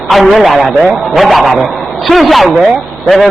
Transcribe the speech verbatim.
အောင်ရလာတယ်ဝတ်တာပါတယ်ရှင်းလျှောက်တယ်